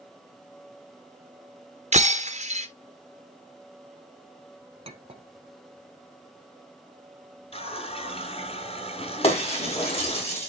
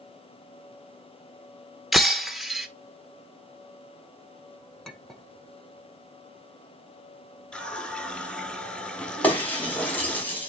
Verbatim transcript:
(no speech)